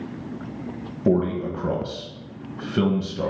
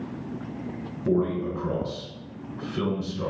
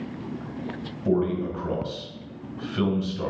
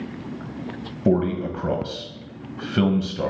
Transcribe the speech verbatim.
forty across. Film star.